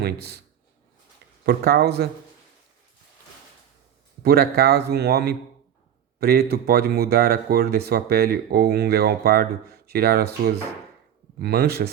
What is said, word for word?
muitos. Por causa, por acaso um homem preto pode mudar a cor de sua pele ou um leão pardo tirar as suas manchas?